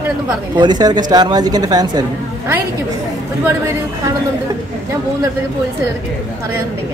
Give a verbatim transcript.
പോലീസുകാർക്ക് star മാജിക്കിന്റെ fans ആയിരിക്കും. ഒരുപാട് പേര് കാണുന്നുണ്ട്. ഞാൻ പോകുന്നിടത്തേക്ക് പോലീസുകാർക്ക് പറയാറുണ്ടെങ്കിൽ